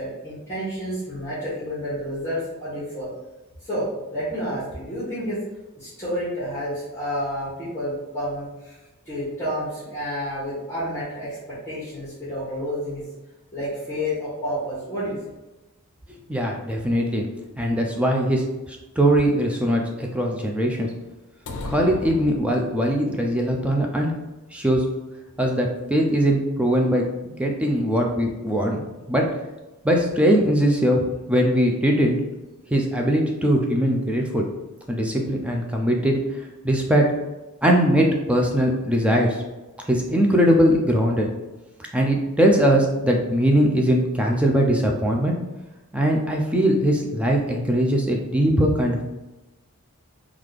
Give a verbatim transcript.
intentions matter even when the results are differ. So let me ask you: do you think is story helps uh, people come to terms uh, with unmet expectations without losing his like faith or purpose? What do you say? Yeah, definitely. And that's why his story resonates across generations. Khalid ibn Wal- Walid radiallahu ta'ala and shows us that faith isn't proven by getting what we want, but by staying incisive when we did it. His ability to remain grateful, disciplined, and committed despite unmet personal desires is incredibly grounded. And it tells us that meaning isn't cancelled by disappointment. And I feel his life encourages a deeper kind of